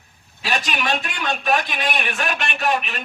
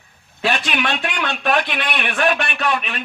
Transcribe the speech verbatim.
त्याची मंत्री म्हणतो की नाही रिझर्व्ह बँक ऑफ